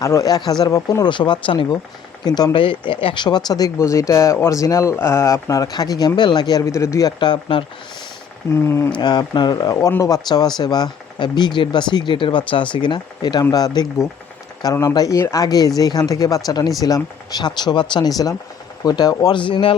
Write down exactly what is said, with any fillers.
আরও এক হাজার বা পনেরোশো বাচ্চা নিব, কিন্তু আমরা একশো বাচ্চা দেখবো যে এটা অরিজিনাল আপনার খাকি ক্যাম্বেল নাকি এর ভিতরে দুই একটা আপনার আপনার অন্য বাচ্চাও আছে বা বি গ্রেড বা সি গ্রেডের বাচ্চা আছে কিনা এটা আমরা দেখব। কারণ আমরা এর আগে যেখান থেকে বাচ্চাটা নিয়েছিলাম সাতশো বাচ্চা নিয়েছিলাম, ওইটা অরিজিনাল